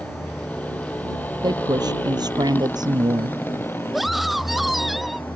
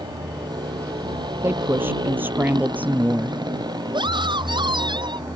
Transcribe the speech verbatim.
They pushed and scrambled some more.